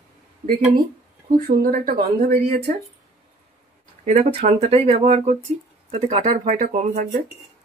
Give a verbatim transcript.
দেখে নি, খুব সুন্দর একটা গন্ধ বেরিয়েছে। এ দেখো ছান্তাটাই ব্যবহার করছি, তাতে কাটার ভয়টা কম থাকবে।